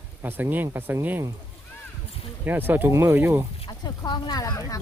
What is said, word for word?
ปลาสะแง่งปลาสะแง่งเนี่ยเสื้อถุงมืออยู่เอาเชือกคล้องล่ะเราไปทำ